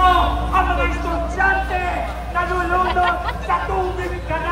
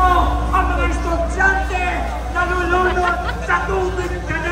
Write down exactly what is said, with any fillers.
Ang mga estudyante nalulunod sa tubig na